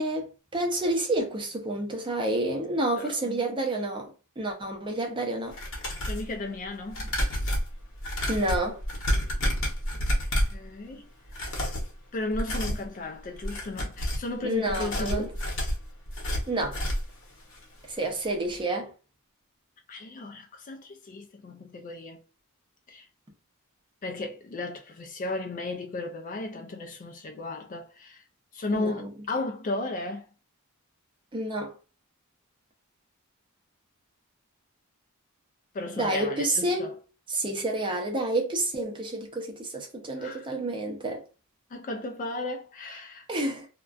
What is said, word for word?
Eh, penso di sì a questo punto, sai? No, forse miliardario no. No, miliardario no. Sei mica Damiano? No. Ok. Però non sono un cantante, giusto? No. Sono No, presentato in non... T V. No. Sei a sedici, eh? Allora, cos'altro esiste come categoria? Perché le altre professioni, medico e robe varie, tanto nessuno se le guarda. Sono un No. autore? No. Però sono Dai, è più reale, semplice. giusto? Sì, sei reale. Dai, è più semplice di così, ti sta sfuggendo totalmente. A quanto pare.